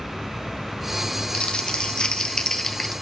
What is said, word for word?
(no speech)